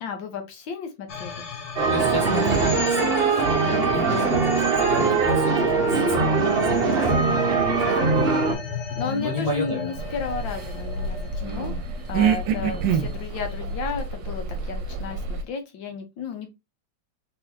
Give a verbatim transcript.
А, вы вообще не смотрели? Ну, естественно, когда я посмотрел фильм, я посмотрел всё-таки Но он Ну, меня не тоже моё, не не с наверно. первого раза на меня затянул. А, это "Все друзья друзья". Это было так, я начинаю смотреть, и я не ну, не